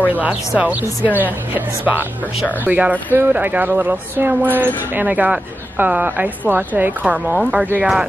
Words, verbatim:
we left, so this is gonna hit the spot for sure. We got our food. I got a little sandwich and I got uh, iced latte caramel. R J got